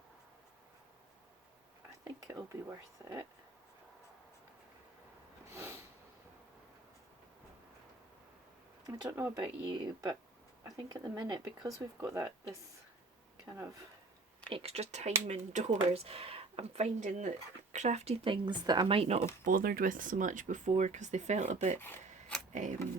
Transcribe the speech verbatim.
I think it'll be worth it. I don't know about you, but I think at the minute, because we've got that this kind of extra time indoors, I'm finding that crafty things that I might not have bothered with so much before because they felt a bit um,